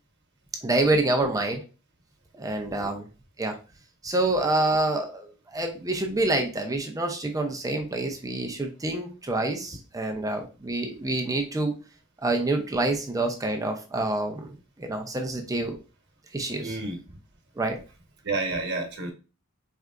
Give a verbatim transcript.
dividing our mind. And um, yeah, so uh, uh, we should be like that. We should not stick on the same place. We should think twice, and uh, we we need to uh, neutralize those kind of um, you know sensitive issues, Mm. right? Yeah, yeah, yeah, true.